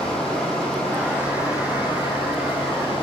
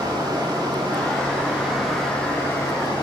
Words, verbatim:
(no speech)